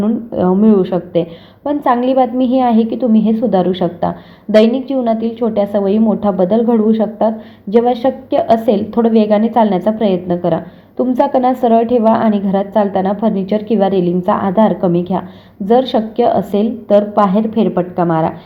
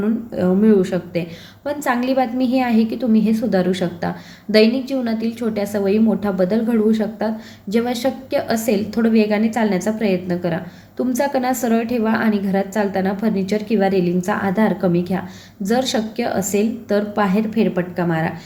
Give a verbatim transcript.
म्हणून मिळू शकते. पण चांगली बातमी ही आहे की तुम्ही हे सुधारू शकता. दैनिक जीवनातील छोट्या सवयी मोठा बदल घडवू शकतात. जेव्हा शक्य असेल थोडं वेगाने चालण्याचा प्रयत्न करा. तुमचा कणा सरळ ठेवा आणि घरात चालताना फर्निचर किंवा रेलिंगचा आधार कमी घ्या. जर शक्य असेल तर बाहेर फेरफटका मारा.